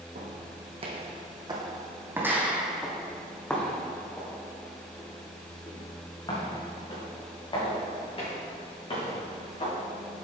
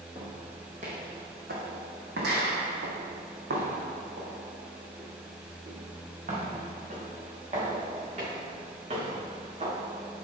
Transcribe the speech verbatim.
(no speech)